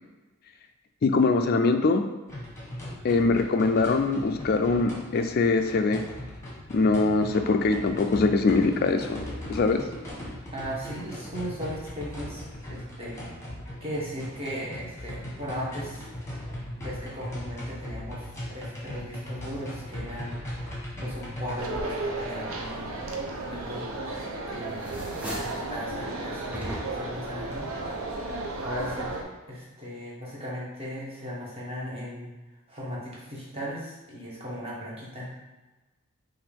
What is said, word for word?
Y como almacenamiento, eh, me recomendaron buscar un S S D. No sé por qué y tampoco sé qué significa eso, ¿sabes? Ah, sí, es un solid state disk, este, quiere decir que, este, bueno, antes, este, comúnmente teníamos, este, los discos duros que eran, pues, un cuarto de gigabyte y, pues, teníamos las tarjetas de almacenamiento. Ahora se, este, básicamente se almacenan en formatos digitales y es como una plaquita.